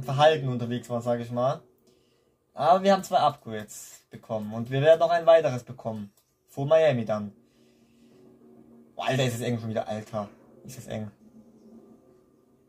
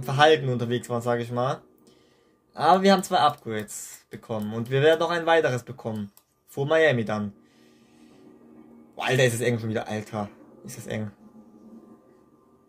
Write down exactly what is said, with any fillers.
Verhalten unterwegs war, sage ich mal. Aber wir haben zwei Upgrades bekommen und wir werden noch ein weiteres bekommen. Vor Miami dann. Boah, Alter, ist es eng schon wieder, Alter. Ist das eng.